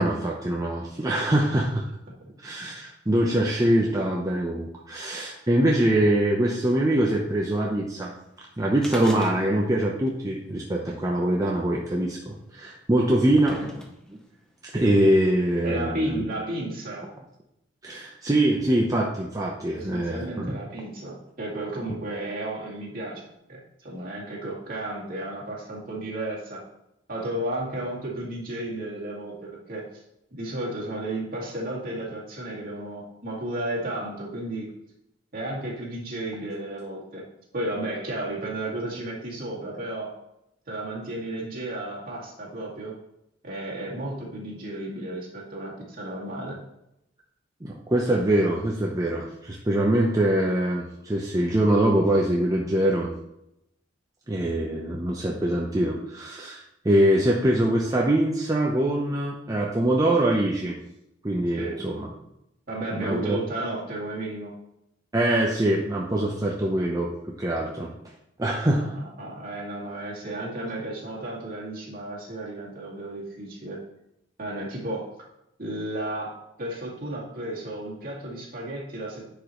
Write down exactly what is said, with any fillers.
infatti non ho dolce scelta, va bene comunque. E invece questo mio amico si è preso la pizza, la pizza romana che non piace a tutti rispetto a quella napoletana, poi capisco, molto fina È la, e... pin- la pinza, Sì, sì, infatti, infatti. eh, sostanzialmente la pinza, che poi comunque è- oh, mi piace, perché insomma è anche croccante, è una pasta un po' diversa, la trovo anche molto più digeribile delle volte, perché di solito sono degli impasti ad alta idratazione che devono maturare tanto, quindi è anche più digeribile delle volte. Poi vabbè, è chiaro, dipende da cosa ci metti sopra, però se la mantieni leggera, la pasta proprio, è, è molto più digeribile rispetto a una pizza normale. Questo è vero, questo è vero, specialmente se, se il giorno dopo poi sei più leggero e non sei appesantito. E si è preso questa pizza con eh, pomodoro e alici, quindi Sì. insomma, Vabbè, ha un bevuto po'... tutta la notte come minimo. Eh sì, ha un po' sofferto quello, più che altro. Ah, eh, no, no, eh, se anche a me piacciono tanto le alici, ma la sera diventa davvero difficile. Eh, tipo, la- per fortuna ho preso un piatto di spaghetti la settimana